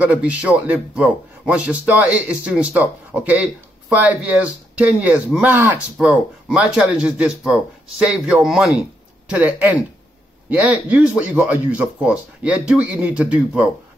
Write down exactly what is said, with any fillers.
gonna be short-lived, bro. Once you start it, it soon stop, okay? Five years, ten years max, bro. My challenge is this, bro. Save your money to the end. Yeah, use what you gotta use, of course. Yeah, do what you need to do, bro.